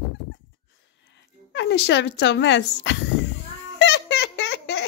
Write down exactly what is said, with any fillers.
احنا شعب التغماس.